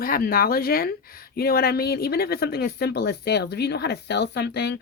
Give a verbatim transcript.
have knowledge in. You know what I mean? Even if it's something as simple as sales. If you know how to sell something,